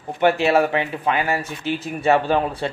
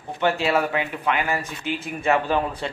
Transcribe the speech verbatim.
முப்பத்தி ஏழாவது point finance teaching job தான் உங்களுக்கு செட்